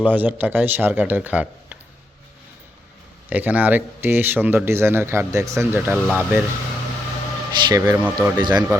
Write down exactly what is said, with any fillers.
ষোলো হাজার টাকায় সার কাঠের খাট। এখানে আরেকটি সুন্দর ডিজাইনের খাট দেখছেন, যেটা লাভের শেপের মতো ডিজাইন করা।